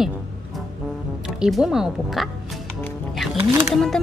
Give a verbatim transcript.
Ibu mau buka yang ini nih teman-teman.